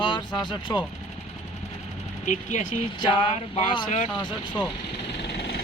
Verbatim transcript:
બાર સાસઠ છ એક્યાસી ચાર બાસઠ સાસઠ છ